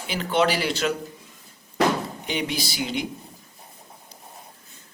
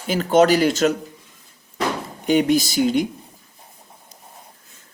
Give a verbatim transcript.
in quadrilateral A B C D.